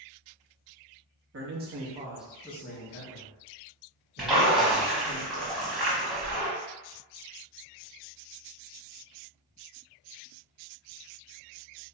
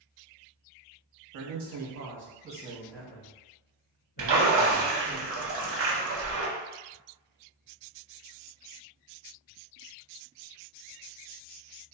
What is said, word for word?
Her instinct paused to swing an arrow. The whole room shook.